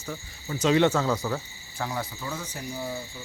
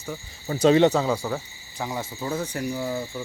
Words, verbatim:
पण चवीला चांगला असतो का? चांगला असतो. थोडंसं शेण थोडं